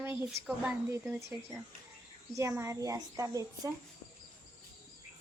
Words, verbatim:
મેં હિંચકો બાંધી દીધો છે, જો જ્યાં મારી આસ્થા બેસશે